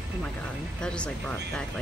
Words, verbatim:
Oh my god, that just like brought back like